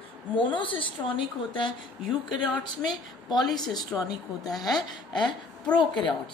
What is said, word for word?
monocistronic होता है eukaryotes में, पॉलीसिस्ट्रॉनिक होता है प्रोकैरियोट्स